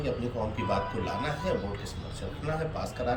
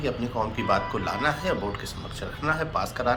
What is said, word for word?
अपनी कौम की बात को लाना है, वोट के समक्ष रखना है, पास कराना